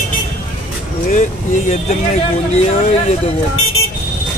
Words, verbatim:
ये ये एकदम नहीं बोलिए ये तो बोल